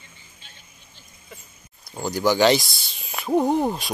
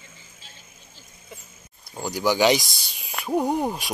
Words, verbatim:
O, diba guys? Woohoo!